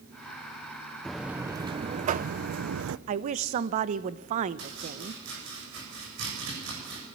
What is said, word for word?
I wish somebody would find the thing.